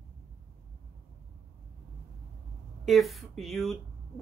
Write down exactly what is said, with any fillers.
If you